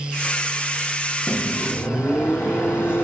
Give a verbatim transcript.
(no speech)